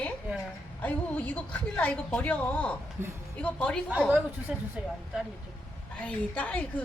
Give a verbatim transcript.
예. 아이고 이거 큰일 나. 이거 버려. 이거 버리고. 아이고, 아이고 주세요 주세요. 아니 딸이 좀. 아이 딸이 그